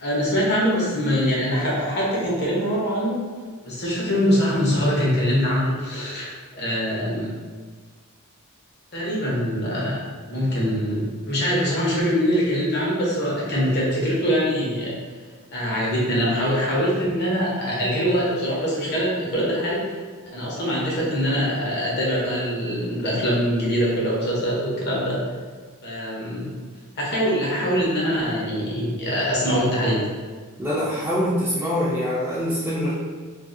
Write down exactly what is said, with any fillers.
أنا سمعت عنه بس ما يعني أنا ح حد كان كلّمني مرّة عنه، بس مش فاكر مين بصراحة من صحابي كان كلّمني عنه. آمم تقريبًا آه، ممكن مش عارف بصراحة مش فاكر مين اللي كلّمني عنه، بس هو كان كانت فكرته يعني آآ عجبتني. أنا حاو حاولت إن أنا أ أدّي له وقت بصراحة، بس المشكلة إن في الوقت الحالي أنا أصلًا ما عنديش وقت إن أنا أ أتابع بقى ال الأفلام الجديدة كلّها والمسلسلات والكلام ده. فآمم هاحاول هاحاول إن أنا يعني أسمعه بالتحديد. لا، لأ، حاول تسمعه يعني على الأقل استمر